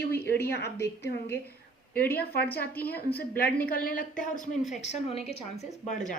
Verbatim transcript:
हुई एड़ियाँ आप देखते होंगे, एड़ियाँ फट जाती हैं, उनसे ब्लड निकलने लगता है और उसमें इन्फेक्शन होने के चांसेस बढ़ जाते हैं।